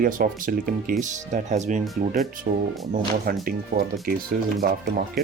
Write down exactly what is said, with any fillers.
a soft silicon case that has been included, so no more hunting for the cases in the aftermarket.